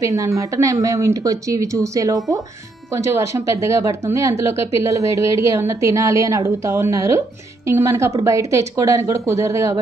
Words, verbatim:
చెప్పింది అనమాట. నేను మేము ఇంటికి వచ్చి ఇవి చూసేలోపు కొంచెం వర్షం పెద్దగా పడుతుంది, అంతలోకే పిల్లలు వేడివేడిగా ఏమన్నా తినాలి అని అడుగుతూ ఉన్నారు. ఇంక మనకు అప్పుడు బయట తెచ్చుకోవడానికి కూడా కుదరదు కాబట్టి